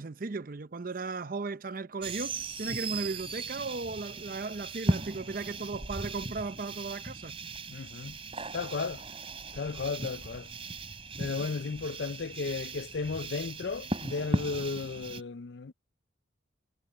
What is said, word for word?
sencillo, pero yo cuando era joven, estaba en el colegio, tenía que irme a una biblioteca o la, la, la, la enciclopedia que todos los padres compraban para toda la casa. Uh-huh. Tal cual, tal cual, tal cual. Pero bueno, es importante que, que estemos dentro del,